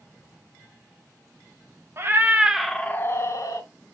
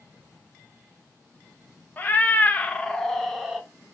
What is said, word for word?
(no speech)